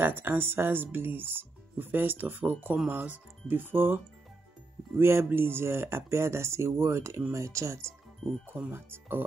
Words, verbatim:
that answers Bliss will first of all come out before where Bliss uh, appeared as a word in my chat will come out, or